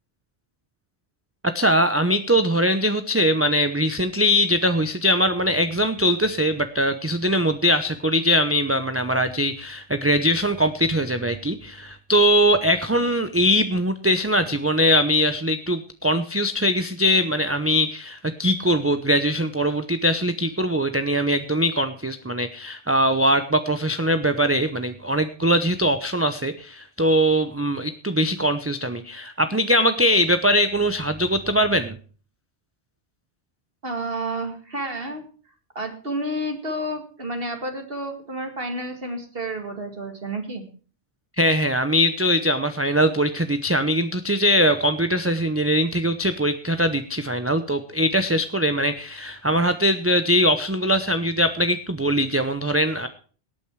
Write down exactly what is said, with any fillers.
আচ্ছা, আমি তো ধরেন যে হচ্ছে মানে রিসেন্টলি যেটা হয়েছে যে আমার মানে এক্সাম চলতেছে, বাট কিছুদিনের মধ্যে আশা করি যে আমি বা মানে আমার আজ এই গ্র্যাজুয়েশন কমপ্লিট হয়ে যাবে আর কি। তো এখন এই মুহূর্তে এসে না জীবনে আমি আসলে একটু কনফিউজড হয়ে গেছি যে মানে আমি কি করব, গ্র্যাজুয়েশন পরবর্তীতে আসলে কি করব এটা নিয়ে আমি একদমই কনফিউজড। মানে ওয়ার্ক বা প্রফেশনের ব্যাপারে মানে অনেকগুলো যেহেতু অপশন আছে, তো উম, একটু বেশি কনফিউজড আমি। আপনি কি আমাকে এই ব্যাপারে কোনো সাহায্য করতে পারবেন? আহ হ্যাঁ। আহ, তুমি তো মানে আপাতত তোমার ফাইনাল সেমিস্টার বোধহয় চলছে নাকি? হ্যাঁ হ্যাঁ, আমি তো এই যে আমার ফাইনাল পরীক্ষা দিচ্ছি, আমি কিন্তু হচ্ছে যে কম্পিউটার সায়েন্স ইঞ্জিনিয়ারিং থেকে হচ্ছে পরীক্ষাটা দিচ্ছি ফাইনাল। তো এইটা শেষ করে মানে আমার হাতে যেই অপশনগুলো আছে আমি যদি আপনাকে একটু বলি, যেমন ধরেন